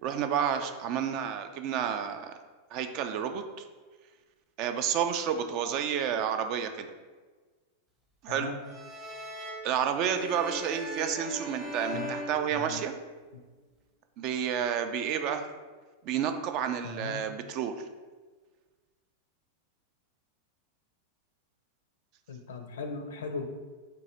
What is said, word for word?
رحنا بقى عش- عملنا جبنا هيكل روبوت. آه، بس هو مش روبوت، هو زي عربية كده. حلو. أها. العربية دي بقى يا باشا ايه، فيها سنسور من تا- من تحتها وهي ماشية. بي بي ايه بقى، بينقب عن البترول. طب حلو حلو.